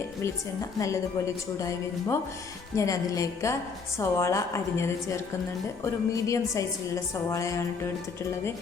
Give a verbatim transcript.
വെളിച്ചെണ്ണ നല്ലതുപോലെ ചൂടായി വരുമ്പോൾ ഞാൻ അതിലേക്ക് സവാള അരിഞ്ഞത് ചേർക്കുന്നുണ്ട്. ഒരു മീഡിയം സൈസിലുള്ള സവാളയാണ് കേട്ടോ എടുത്തിട്ടുള്ളത്.